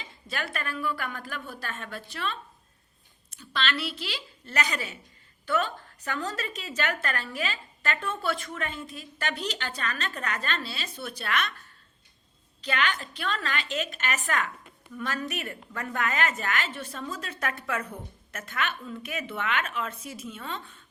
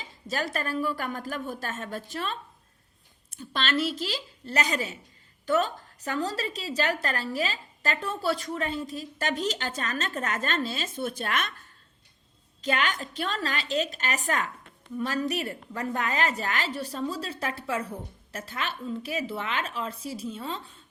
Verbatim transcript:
जल तरंगों का मतलब होता है बच्चों पानी की लहरें। तो समुद्र की जल तरंगें तटों को छू रही थी। तभी अचानक राजा ने सोचा क्या क्यों ना एक ऐसा मंदिर बनवाया जाए जो समुद्र तट पर हो तथा उनके द्वार और सीढ़ियों